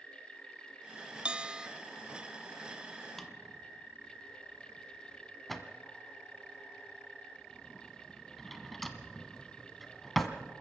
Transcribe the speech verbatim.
(no speech)